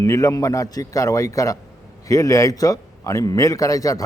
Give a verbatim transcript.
निलंबनाची कारवाई करा हे लिहायचं आणि मेल करायचा.